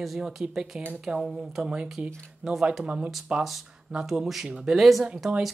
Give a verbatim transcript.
aqui pequeno, que é um tamanho que não vai tomar muito espaço na tua mochila, beleza? Então é isso.